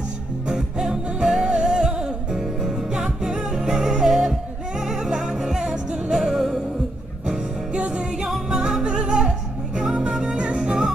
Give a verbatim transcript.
and the love. You got to live, live like the last of love. 'Cause you're my